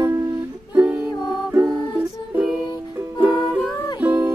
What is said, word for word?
(no speech)